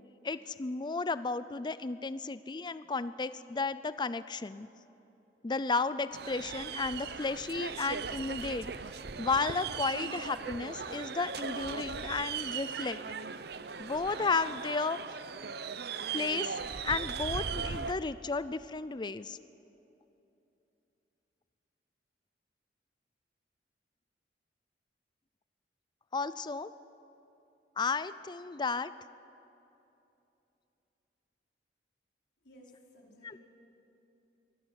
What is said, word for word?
It's more about to the intensity and context that the connection, the loud expression and the flashy and immediate, while the quiet happiness is the enduring and reflect. Both have their place and both make the richer different ways. Also, I think that Yes, absolutely.